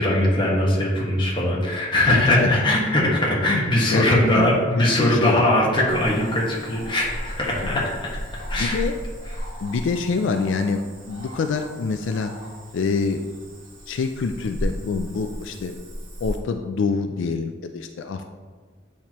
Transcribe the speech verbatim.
Piramitler nasıl yapılmış falan. Bir soru daha, bir soru daha artık ayyuka çıkıyor. Bir de, bir de şey var yani bu kadar mesela e, şey kültürde bu, bu işte Orta Doğu diyelim ya da işte Af